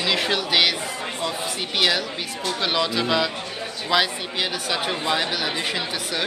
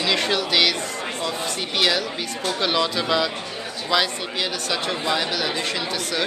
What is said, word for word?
Initial days of C P L, we spoke a lot about why C P L is such a viable addition to search.